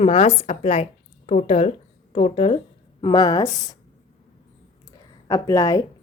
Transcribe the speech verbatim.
mass apply, total total mass apply